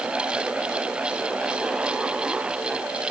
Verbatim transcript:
(no speech)